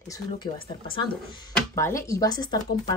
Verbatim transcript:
Eso es lo que va a estar pasando, ¿vale? Y vas a estar comparando